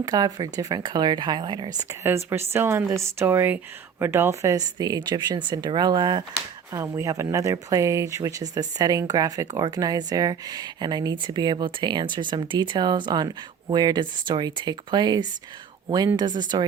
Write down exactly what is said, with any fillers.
God for different colored highlighters, because we're still on this story, Rodolphus, the Egyptian Cinderella. Um, we have another page, which is the setting graphic organizer, and I need to be able to answer some details on where does the story take place, when does the story